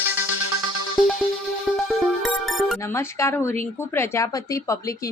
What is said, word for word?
नमस्कार, હું રિંકુ પ્રજાપતિ પબ્લિક